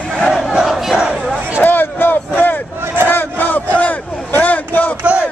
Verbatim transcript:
End the Fed! End the Fed! End the Fed!